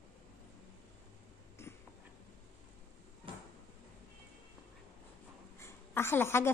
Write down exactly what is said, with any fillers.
احلى حاجه